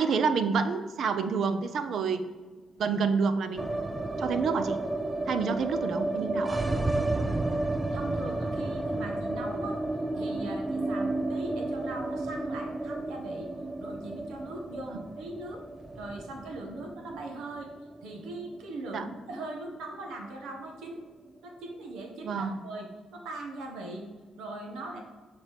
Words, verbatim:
Như thế là mình vẫn xào bình thường, thế xong rồi gần gần được là mình cho thêm nước hả chị? Hay mình cho thêm nước từ đầu hay như nào ạ? Thông thường khi mà chị nấu thì chị xào một tí để cho rau nó săn lại, thấm gia vị, rồi chị mới cho nước vô một tí nước, rồi xong cái lượng nước đó nó bay hơi thì cái cái lượng dạ. cái hơi nước nóng nó làm cho rau nó chín, nó chín thì dễ chín, vâng. Rồi nó tan gia vị rồi nó lại